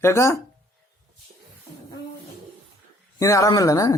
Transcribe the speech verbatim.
ಯಾಕ ನೀನು ಆರಾಮಿಲ್ಲನಾ?